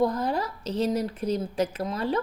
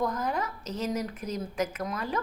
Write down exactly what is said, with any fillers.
በኋላ ይሄንን ክሬም እጠቀማለሁ።